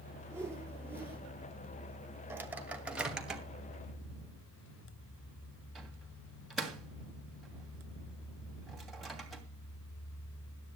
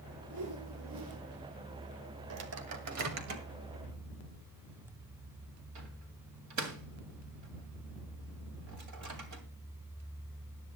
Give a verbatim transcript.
(no speech)